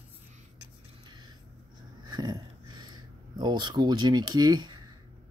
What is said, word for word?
Old school Jimmy Key.